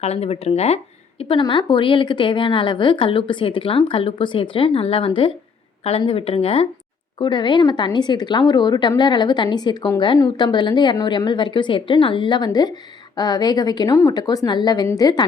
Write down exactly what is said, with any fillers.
கலந்து விட்டுருங்க. இப்போ நம்ம பொரியலுக்கு தேவையான அளவு கல்லுப்பு சேர்த்துக்கலாம். கல்லுப்பு சேர்த்துட்டு நல்லா வந்து கலந்து விட்டுருங்க. கூடவே நம்ம தண்ணி சேர்த்துக்கலாம். ஒரு ஒரு டம்ளர் அளவு தண்ணி சேர்த்துக்கோங்க. நூற்றம்பதுலேருந்து இரநூறு எம்எல் வரைக்கும் சேர்த்து நல்லா வந்து வேக வைக்கணும். முட்டைக்கோஸ் நல்லா வெந்து